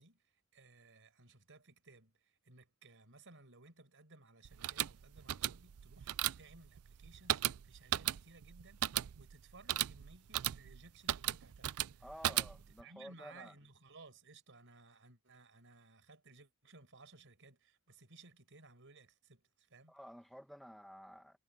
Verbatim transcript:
دي آه انا شفتها في كتاب، انك آه، مثلا لو انت بتقدم على شركات او بتقدم على شغل، تروح تعمل ابلكيشن في شركات كتيره جدا وتتفرج كميه الريجكشن اللي انت هتاخدها، اه ده الحوار وتتعامل ده معاه انا انه خلاص قشطه، انا انا انا خدت ريجكشن في عشر شركات بس في شركتين عملوا لي اكسبتنس، فاهم؟ اه انا الحوار ده انا